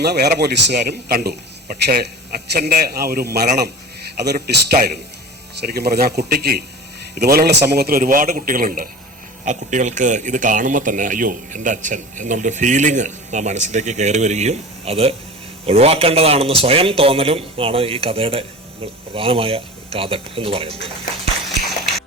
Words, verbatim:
വേറെ പോലീസുകാരും കണ്ടു. പക്ഷേ അച്ഛൻ്റെ ആ ഒരു മരണം അതൊരു ട്വിസ്റ്റായിരുന്നു. ശരിക്കും പറഞ്ഞാൽ ആ കുട്ടിക്ക്, ഇതുപോലുള്ള സമൂഹത്തിൽ ഒരുപാട് കുട്ടികളുണ്ട്, ആ കുട്ടികൾക്ക് ഇത് കാണുമ്പോൾ തന്നെ അയ്യോ എൻ്റെ അച്ഛൻ എന്നുള്ളൊരു ഫീലിംഗ് ആ മനസ്സിലേക്ക് കയറി വരികയും അത് ഒഴിവാക്കേണ്ടതാണെന്ന് സ്വയം തോന്നലും ആണ് ഈ കഥയുടെ പ്രധാനമായ കാതൽ എന്ന് പറയുന്നത്.